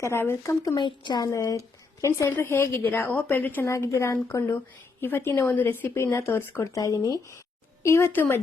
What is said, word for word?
ನಮಸ್ಕಾರ, welcome to my channel. Friends, ಎಲ್ಲರೂ ಹೇಗಿದ್ದೀರಾ? ಹೋಪ್ ಎಲ್ಲರೂ ಚೆನ್ನಾಗಿದ್ದೀರಾ ಅಂದ್ಕೊಂಡು ಇವತ್ತಿನ ಒಂದು ರೆಸಿಪಿನ ತೋರಿಸ್ಕೊಡ್ತಾ ಇದ್ದೀನಿ. ಇವತ್ತು